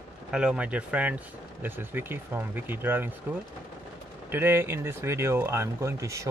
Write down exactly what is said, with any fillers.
Hello my dear friends, this is Vicky from Vicky Driving School. Today in this video I'm going to show